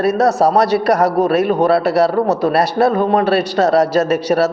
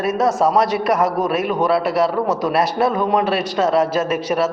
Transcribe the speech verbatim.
ಇದರಿಂದ ಸಾಮಾಜಿಕ ಹಾಗೂ ರೈಲು ಹೋರಾಟಗಾರರು ಮತ್ತು ನ್ಯಾಷನಲ್ ಹ್ಯೂಮನ್ ರೈಟ್ಸ್ನ ರಾಜ್ಯಾಧ್ಯಕ್ಷರಾದ